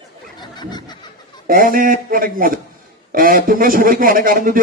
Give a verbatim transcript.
অনেক অনেক মজা। তোমরা সবাইকে অনেক আনন্দ